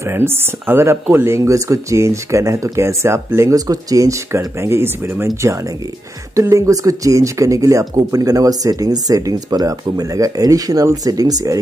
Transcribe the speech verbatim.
Friends, अगर आपको language को चेंज करना है तो कैसे आप लैंग्वेज को चेंज कर पाएंगे इस वीडियो में जानेंगे। तो लैंग्वेज को चेंज करने के लिए आपको ओपन करना होगा सेटिंग्स। सेटिंग्स पर आपको मिलेगा एडिशनल सेटिंग्स।